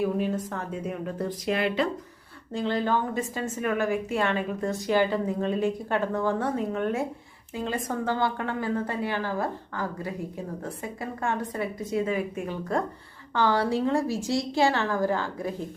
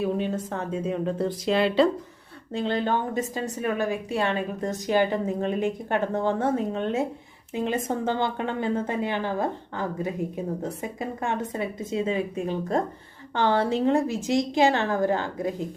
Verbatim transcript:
യൂണിയന് സാധ്യതയുണ്ട്. തീർച്ചയായിട്ടും നിങ്ങൾ ലോങ് ഡിസ്റ്റൻസിലുള്ള വ്യക്തിയാണെങ്കിൽ തീർച്ചയായിട്ടും നിങ്ങളിലേക്ക് കടന്നു വന്ന് നിങ്ങളെ നിങ്ങളെ സ്വന്തമാക്കണം എന്ന് തന്നെയാണ് അവർ ആഗ്രഹിക്കുന്നത്. സെക്കൻഡ് കാർഡ് സെലക്ട് ചെയ്ത വ്യക്തികൾക്ക് നിങ്ങളെ വിജയിക്കാനാണ് അവർ ആഗ്രഹിക്കുന്നത്.